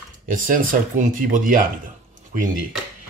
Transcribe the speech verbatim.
e senza alcun tipo di amido, quindi